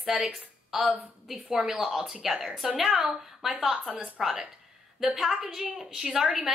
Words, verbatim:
aesthetics of the formula altogether. So now, my thoughts on this product. The packaging, she's already mentioned